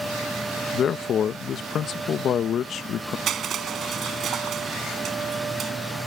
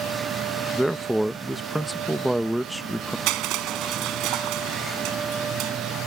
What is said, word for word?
Therefore, this principle by which we